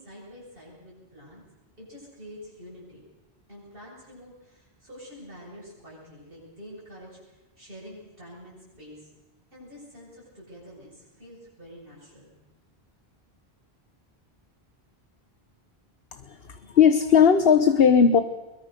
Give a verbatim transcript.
side by side with plants, it just creates unity. And plants remove social barriers quietly, like they encourage sharing time and space. And this sense of togetherness feels very natural. Yes, plants also play an important